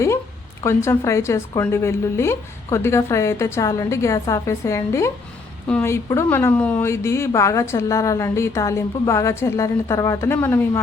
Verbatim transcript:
కొంచెం ఫ్రై చేసుకోండి. వెల్లుల్లి కొద్దిగా ఫ్రై అయితే చాలండి, గ్యాస్ ఆపేసేయండి. ఇప్పుడు మనము ఇది బాగా చల్లారాలండి. ఈ తాలింపు బాగా చల్లారిన తర్వాతనే మనం ఈ